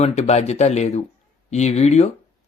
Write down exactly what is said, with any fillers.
వంటి బాధ్యత లేదు. ఈ వీడియో